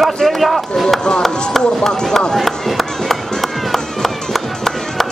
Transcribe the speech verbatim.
Silja! Silja, Stuurbakka.